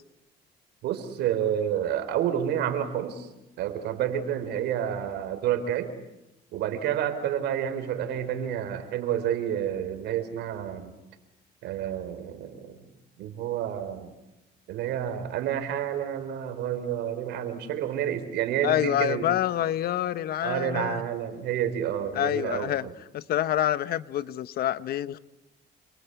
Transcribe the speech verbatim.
بص، آه، اول اغنيه عاملها خالص آه، كنت بحبها جدا، اللي هي دورك جاي. وبعد كده بقى ابتدى بقى يعمل شويه اغاني تانية حلوه، زي آه، اللي هي اسمها آه، اللي هو اللي هي انا حالا غير العالم. مش فاكر الاغنيه الاسم- يعني هي دي ايوه كده ايوه بقى دي. غيار اه العالم. العالم، هي دي اه جميله ايوه قوي. الصراحه لا انا بحب ويجز بصراحه.